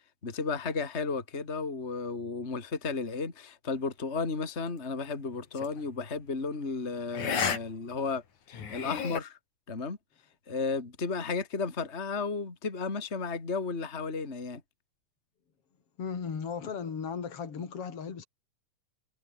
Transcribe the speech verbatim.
بتبقى حاجة حلوة كده و وملفتة للعين، فالبرتقاني مثلًا أنا باحب البرتقاني وباحب اللون ال اللي هو الأحمر تمام، آآ بتبقى حاجات كده مفرقعة وبتبقى ماشية مع الجو اللي حوالينا يعني. إمم، إمم، هو فعلًا عندك حق، ممكن الواحد لو هيلبس